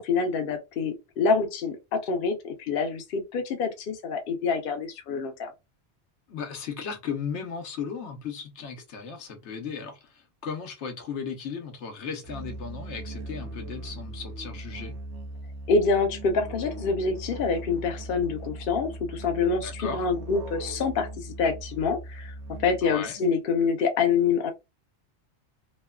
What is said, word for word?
Au final, d'adapter la routine à ton rythme et puis l'ajuster petit à petit, ça va aider à garder sur le long terme. Bah, c'est clair que même en solo, un peu de soutien extérieur, ça peut aider. Alors, comment je pourrais trouver l'équilibre entre rester indépendant et accepter un peu d'aide sans me sentir jugé? Eh bien, tu peux partager tes objectifs avec une personne de confiance ou tout simplement suivre D'accord. un groupe sans participer activement. En fait, il y a Ouais. aussi les communautés anonymes